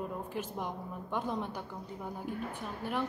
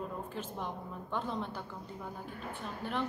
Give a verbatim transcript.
ովքեր զբաղվում են պարլամենտական դիվանագիտությամբ, նրանք